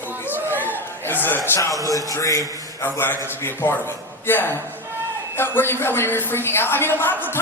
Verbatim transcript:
This is a childhood dream. I'm glad I got to be a part of it. Yeah. Uh, were you, were you freaking out? I mean, a lot of the time.